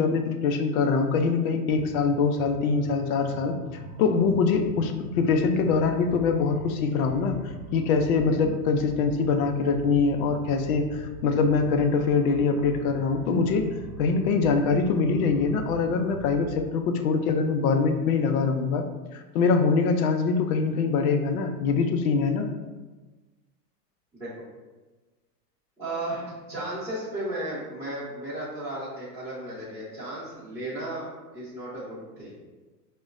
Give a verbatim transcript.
मैं प्रिपरेशन कर रहा हूँ, कहीं न कहीं एक साल, दो साल, तीन साल, चार साल, तो वो मुझे उस प्रिपरेशन के दौरान भी तो मैं बहुत कुछ सीख रहा हूँ ना, कि कैसे मतलब कंसिस्टेंसी बना के रखनी है और कैसे मतलब मैं करंट अफ़ेयर डेली अपडेट कर रहा हूँ। तो मुझे कहीं न कहीं जानकारी तो मिल ही रही है ना, और अगर मैं प्राइवेट सेक्टर को छोड़ के अगर मैं गवर्नमेंट में ही लगा रहूँगा, तो मेरा होने का चांस भी तो कहीं न कहीं बढ़ेगा ना, ये भी तो सीन है ना? चांसेस पे मैं मैं मेरा थोड़ा अल, एक अलग नजरिया है। चांस लेना is not a good thing.